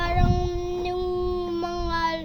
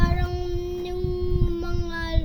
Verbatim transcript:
Parang yung mga